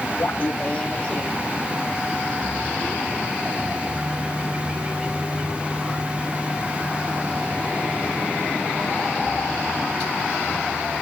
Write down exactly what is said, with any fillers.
(no speech)